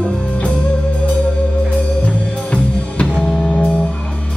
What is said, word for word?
(no speech)